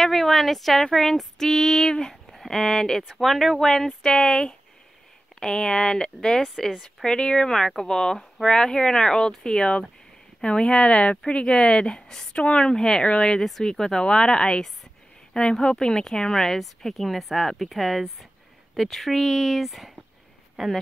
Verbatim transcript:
Everyone, it's Jennifer and Steve, and it's Wonder Wednesday, and this is pretty remarkable. We're out here in our old field, and we had a pretty good storm hit earlier this week with a lot of ice, and I'm hoping the camera is picking this up because the trees and the